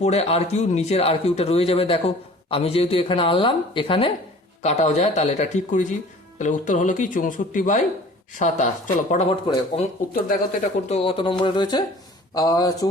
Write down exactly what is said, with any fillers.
পরে আর কিউ, নিচের আর কিউটা রয়ে যাবে। দেখো আমি যেহেতু এখানে আনলাম, এখানে কাটাও যায়, তাহলে এটা ঠিক করেছি। তাহলে উত্তর হলো কি চৌষট্টি বাই সাতাশ। চলো ফটাফট করে উত্তর দেখো তো এটা কত নম্বরে রয়েছে।